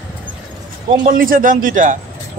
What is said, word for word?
কম্বল নিচে দেন দুইটা।